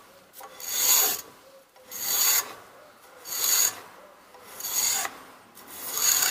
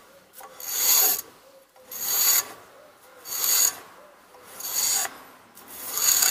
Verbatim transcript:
(no speech)